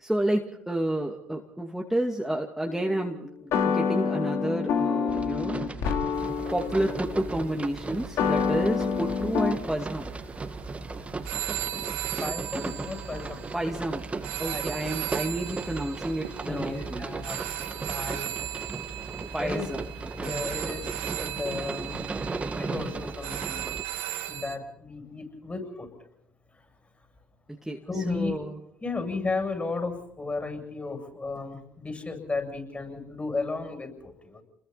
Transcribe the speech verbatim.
So, like, uh, uh, what is uh, again? I'm getting another, uh, you know, popular puttu combinations. That is puttu and pazham. Paisam or Paisam? Paisam. Okay, I am. I may be pronouncing it I wrong. mean, uh, Paisam. Because Paisam. here it is the liquid also something that we eat with put. Okay, So we, so yeah, we have a lot of variety of um, dishes that we can do along with put. You know.